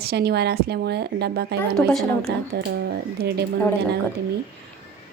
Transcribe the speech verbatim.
शनिवार असल्यामुळे डब्बा काही बनवायचा नव्हता, तर धिरडे बनवून देणार होते मी.